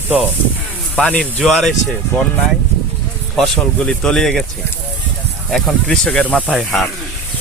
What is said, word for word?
তো পানির জোয়ার এসে বন্যায় ফসলগুলি তলিয়ে গেছে। এখন কৃষকের মাথায় হাত।